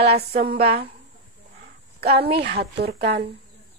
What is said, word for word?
Segala sembah kami haturkan